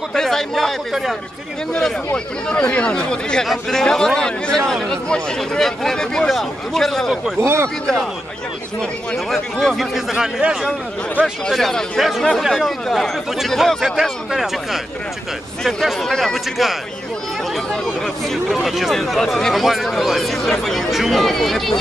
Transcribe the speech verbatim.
Ти займаєтеся, він не розводить, не розводить. Не займаєте, розводить, буде біда. Буде біда. Теж шутаря. Теж нагляд. Почекай, це теж шутаря. Почекай, почекай. Це теж шутаря. Почекай. Нормально. Чому?